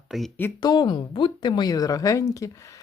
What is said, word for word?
І тому, будьте мої дорогенькі,